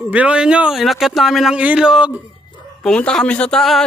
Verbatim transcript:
Biruin nyo, inakyat namin ang ilog. Pumunta kami sa taas.